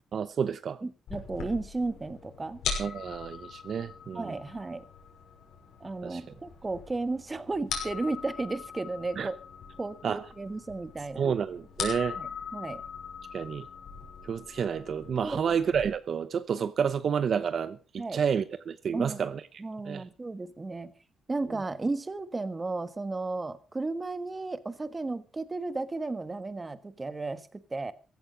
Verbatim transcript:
あ、そうですか。あと飲酒運転とか、ああ、飲酒ね。うはいん。はい。あの、確かに。結構刑務所行ってるみたいですけどね、こ交通あ、刑務所みたいな。そうなんですね。はい。はい。確かに。気をつけないと。まあ、ハワイくらいだと、ちょっとそこからそこまでだから行っちゃはい。えみたいな人いうん、ますからね、結構ああ、ね。そうですね。なんうん。か飲酒運転もその車にお酒乗っけてるだけでもダメな時あるらしくて、